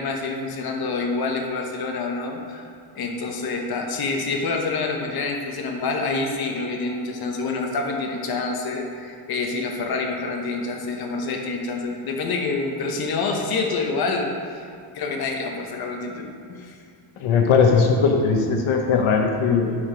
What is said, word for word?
va a seguir funcionando igual de que Barcelona o no. Entonces, está. Si, si después de Barcelona los McLaren funcionan mal, ahí sí creo que tienen mucha chance. Bueno, Verstappen tiene chance, eh, si los Ferrari mejoran tienen chance, los Mercedes tienen chance. Depende que. Pero si no, si sigue todo igual, creo que nadie va a poder sacar el título. Me parece súper triste eso de Ferrari.